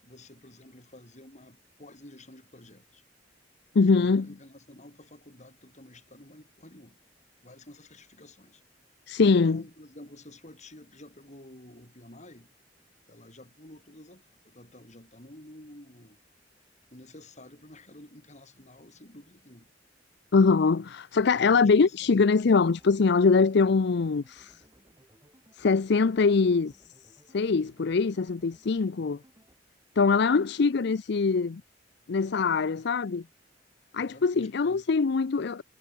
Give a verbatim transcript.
você, por exemplo, fazer uma pós em gestão de projetos. Uhum. Internacional com a faculdade do teu mestrado não vale porra nenhuma. Vale são essas certificações. Sim. Então, por exemplo, se a sua tia já pegou o P M I, ela já pulou todas as etapas, já está no, no, no necessário para o mercado internacional, sem dúvida nenhuma. Uhum. Só que ela é bem antiga nesse ramo. Tipo assim, ela já deve ter uns sessenta e seis por aí, sessenta e cinco. Então ela é antiga nesse, nessa área, sabe? Aí, tipo assim, eu não sei muito. Eu,